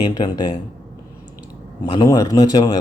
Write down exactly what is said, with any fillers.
ఏంటంటే మనం అరుణాచలం